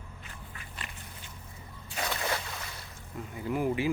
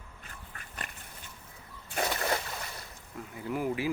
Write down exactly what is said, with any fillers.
അതിന് മൂടി